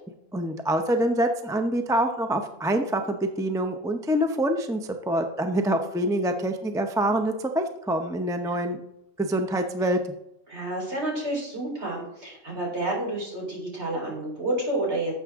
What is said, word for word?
Und außerdem setzen Anbieter auch noch auf einfache Bedienung und telefonischen Support, damit auch weniger Technikerfahrene zurechtkommen in der neuen Gesundheitswelt. Ja, das wäre natürlich super. Aber werden durch so digitale Angebote oder jetzt